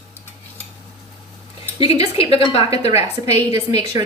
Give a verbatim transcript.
You can just keep looking back at the recipe, just make sure